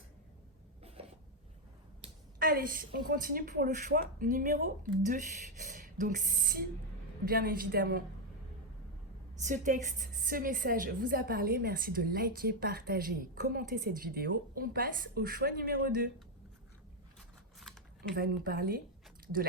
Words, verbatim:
Allez, on continue pour le choix numéro deux. Donc si, bien évidemment, ce texte, ce message vous a parlé, merci de liker, partager et commenter cette vidéo. On passe au choix numéro deux. On va nous parler